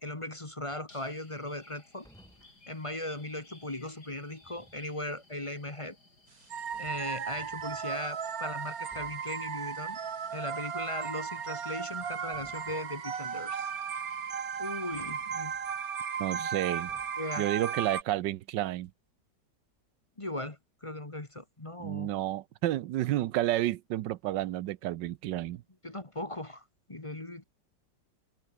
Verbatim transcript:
el hombre que susurraba a los caballos de Robert Redford. En mayo de dos mil ocho publicó su primer disco, Anywhere I Lay My Head. Eh, ha hecho publicidad para las marcas Calvin Klein y Louis Vuitton. En la película Lost in Translation canta la canción de The Pretenders. Uy. No sé. Yeah. Yo digo que la de Calvin Klein. Yo igual, creo que nunca he visto. No. No, nunca la he visto en propagandas de Calvin Klein. Yo tampoco.